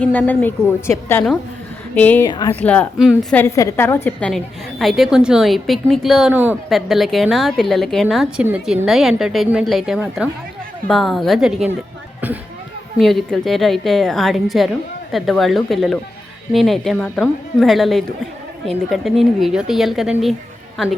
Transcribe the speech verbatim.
అన్నది మీకు చెప్తాను. ఏ అసలు సరే సరే తర్వాత చెప్తానండి. అయితే కొంచెం ఈ పిక్నిక్లోను పెద్దలకైనా పిల్లలకైనా చిన్న చిన్న ఎంటర్టైన్మెంట్లు అయితే మాత్రం బాగా జరిగింది. మ్యూజికల్ చైర్ అయితే ఆడించారు పెద్దవాళ్ళు పిల్లలు. నేనైతే మాత్రం వెళ్ళలేదు, ఎందుకంటే నేను వీడియో తీయాలి కదండి, అందుకే